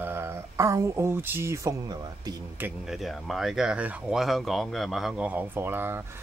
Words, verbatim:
R O G 風係嘛，電競嘅啲啊，買嘅喺我喺香港嘅買香港行貨啦。